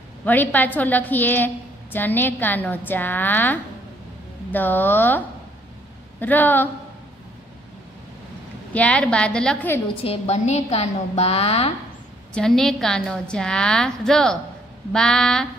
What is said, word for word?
वળી पाछो लखीए चनेकानो चा द र। त्यारबाद लखेलू छे बनेकानो बा जनेकानो जा र। बा